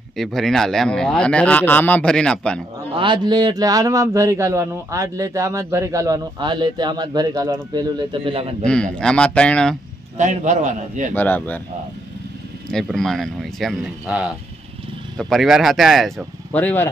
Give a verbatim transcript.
એ ભરીને હાલે એમ ને, અને આમાં ભરીને આપવાનું. આજ લે એટલે આમાં ભરી કાઢવાનું, આજ લે આમાં જ ભરી કાઢવાનું, આ લે આમાં જ ભરી કાઢવાનું, પેલું લે પેલામાં જ ભરી કાઢવાનું. આમાં ત્રણ ત્રણ ભરવાના છે. બરાબર, એ પ્રમાણે હોય છે એમ ને. હા, તો પરિવાર સાથે આયા છો? પરિવાર